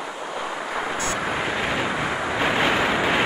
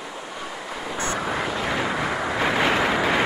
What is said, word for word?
(no speech)